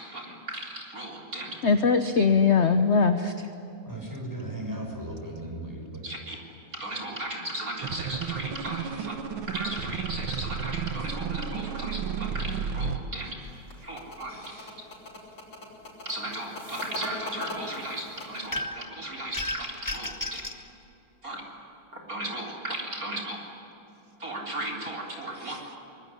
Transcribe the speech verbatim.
I thought she uh, left. Well, she was going to hang out for a little bit and then leave. But... Bonus roll actions. Select six, three, five, one. three, six, select action. Bonus roll. Roll four dice. Roll dimmed. Four, one. Select all. Button. Select all. Roll three dice. Bonus roll. Roll three dice. Roll dimmed. One. Bonus roll. Bonus roll. Four, three, four, four, one.